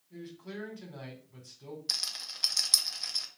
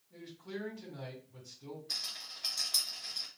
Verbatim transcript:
It was clearing tonight, but still